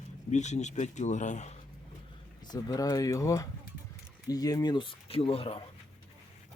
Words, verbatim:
більше ніж п'ять кілограмів. Забираю його і є мінус кілограм.